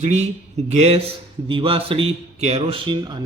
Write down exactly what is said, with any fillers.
વીજળી, gas, દિવાસળી, kerosene અને